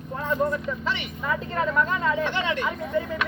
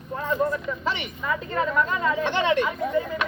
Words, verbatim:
போனா போகட்டும். சரி, நாட்டுக்கு நாடு மகா நாடு.